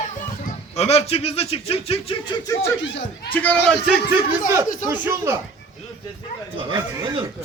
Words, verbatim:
Ömer çık hızlı çık çık çık çık çık çık çık. Çık aradan çık çık hızlı. Koşuyorlar.